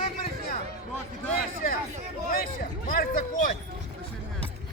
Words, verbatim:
Вище, вище, Марк, заходь.